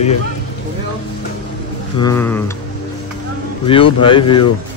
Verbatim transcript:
हम्म view भाई view.